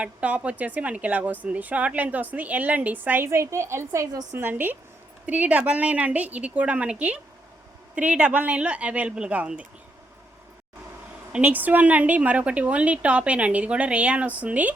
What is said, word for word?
Top వచ్చేసి మనకి ఇలాగ వస్తుంది, షార్ట్ లెంత్ వస్తుంది, ఎల్ అండి, సైజ్ అయితే ఎల్ సైజ్ వస్తుందండి. త్రీ డబల్ నైన్ అండి, ఇది కూడా మనకి త్రీ డబల్ నైన్లో అవైలబుల్గా ఉంది. నెక్స్ట్ వన్ అండి, మరొకటి ఓన్లీ టాపేనండి, ఇది కూడా రేయాన్ వస్తుంది.